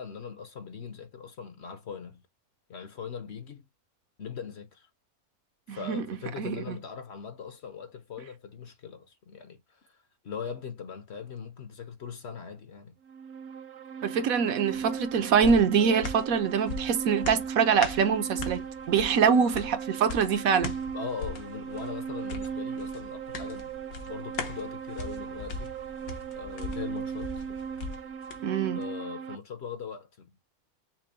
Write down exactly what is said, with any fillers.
ان انا اصلا بنيجي نذاكر اصلا مع الفاينل. يعني الفاينل بيجي نبدا نذاكر. ف- ففكره ان انا ايوه. متعرف على الماده اصلا وقت الفاينل، فدي مشكله اصلا يعني. اللي هو يا ابني انت، ما انت يا ابني ممكن تذاكر طول السنه عادي يعني. الفكرة ان ان فترة الفاينل دي هي الفترة اللي دايما بتحس ان انت عايز تتفرج على افلام ومسلسلات، بيحلو في الح... في الفترة دي فعلا. اه اه وبن- وانا مثلا بالنسبه لي اصلا اكتر حاجه برضه بتاخد وقت كتير قوي من وقتي، آه، اللي هي الماتشات. امم. آه، فالماتشات واخده وقت